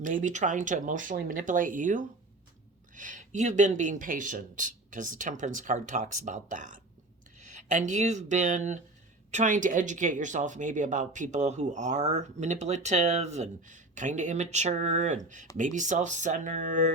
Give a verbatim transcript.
maybe trying to emotionally manipulate you. You've been being patient, because the Temperance card talks about that. And you've been trying to educate yourself maybe about people who are manipulative and kind of immature and maybe self-centered